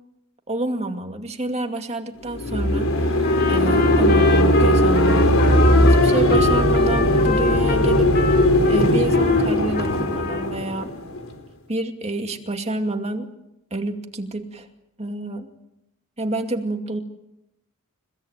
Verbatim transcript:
olunmamalı. Bir şeyler başardıktan sonra, eee, ona mutluluk yaşanmalı. Hiçbir şey başarmadan bu dünyaya gelip, eee, bir insanın kalbine dokunmadan veya bir, eee, iş başarmadan ölüp gidip, eee, ya, bence mutluluk